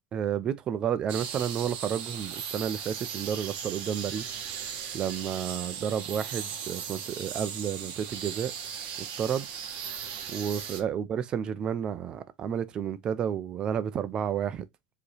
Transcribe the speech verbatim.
آه، بيدخل غلط، يعني مثلا هو اللي خرجهم السنة اللي فاتت من دوري الأبطال قدام باريس، لما ضرب واحد في منطقة قبل منطقة الجزاء واتطرد. وفي الآ- وباريس سان جيرمان ع- عملت ريمونتادا وغلبت أربعة واحد.